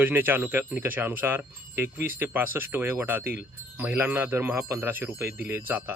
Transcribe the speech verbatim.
योजनेच्या अनुक निकषानुसार एकवीस ते पासष्ट वयोगटातील महिलांना दरमहा पंधराशे रुपये दिले जातात।